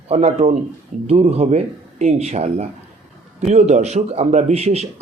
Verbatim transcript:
অনাটন দূর হবে ইনশাআল্লাহ। প্রিয় দর্শক, আমরা বিশেষ